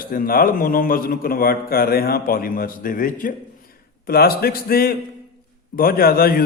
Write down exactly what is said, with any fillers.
ਦੇ ਨਾਲ ਮੋਨੋਮਰਸ ਨੂੰ ਕਨਵਰਟ ਕਰ ਰਹੇ ਹਾਂ ਪੋਲੀਮਰਸ ਦੇ ਵਿੱਚ। ਪਲਾਸਟਿਕਸ ਦੇ ਬਹੁਤ ਜ਼ਿਆਦਾ